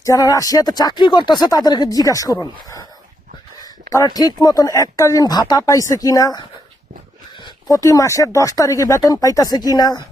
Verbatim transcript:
যারা রাশিয়াতে চাকরি করতেছে তাদেরকে জিজ্ঞাসা করুন তারা ঠিক মতন একটা দিন ভাতা পাইছে কিনা, প্রতি মাসের দশ তারিখে বেতন পাইতেছে কিনা।